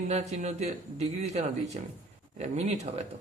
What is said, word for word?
না চিহ্ন দিয়ে ডিগ্রি কেন দিয়েছি আমি, এটা মিনিট হবে তো।